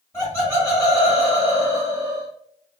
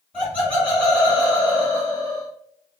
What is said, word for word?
(no speech)